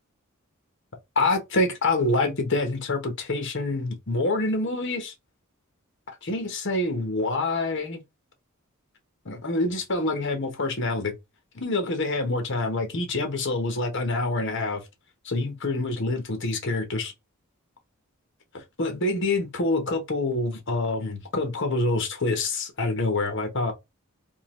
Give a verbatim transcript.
I think I liked that interpretation more than the movies. I can't say why. I mean, it just felt like it had more personality. You know, because they had more time. Like each episode was like an hour and a half. So you pretty much lived with these characters. But they did pull a couple um couple couple of those twists out of nowhere. I'm like, oh.